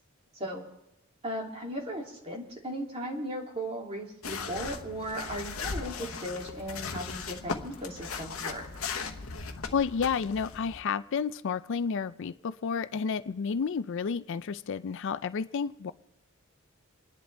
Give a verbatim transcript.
So, um, have you ever spent any time near a coral reef before, or are you kind of interested in how these different ecosystems work? Well, yeah, you know, I have been snorkeling near a reef before, and it made me really interested in how everything